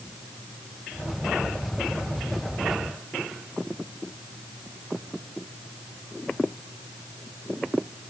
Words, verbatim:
(no speech)